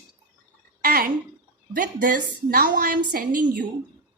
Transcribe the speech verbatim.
And with this, now I am sending you